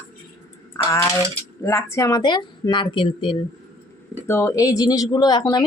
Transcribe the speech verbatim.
আর লাগছে আমাদের নারকেল তেল। তো এই জিনিসগুলো এখন আমি